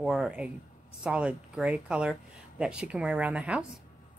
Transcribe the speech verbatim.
or a solid gray color that she can wear around the house.